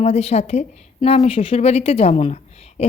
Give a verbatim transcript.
আমাদের সাথে? না, আমি শ্বশুরবাড়িতে যাব না।